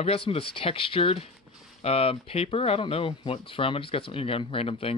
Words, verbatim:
I've got some of this textured uh, paper. I don't know what it's from. I just got some, again, random thing.